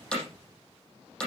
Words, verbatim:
(no speech)